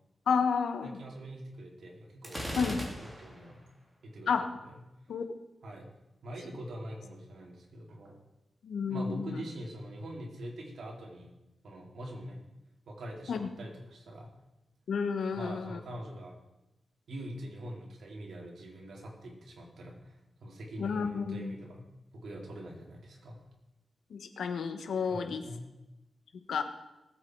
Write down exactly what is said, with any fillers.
ああ。最近遊びに来てくれて、ま、結構はい。いいなっていう風には言ってくれてるのあ、で、おはい。ま、会えることはないかもしれないんですけれども、うま、僕自ーん。身その日本に連れてきた後に、その、もしもね、別れてしはい。まったりとかしたら、うんうんまあ、そのうんうん。彼女が唯一日本に来た意味である自分が去っていってしまったら、その責う任という意ん。味では、僕では取れないじゃないですか。確かにそうです。うん。なんか